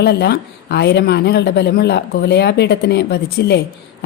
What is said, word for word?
ല്ല ആയിരം ആനകളുടെ ബലമുള്ള കുവലയാപീഠത്തിനെ വധിച്ചില്ലേ?